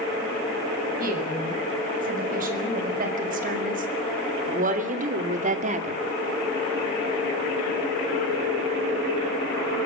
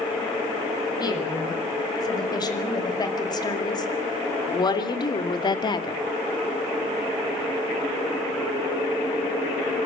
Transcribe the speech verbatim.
You, said the fisherman with affected sternness. What are you doing with that dagger?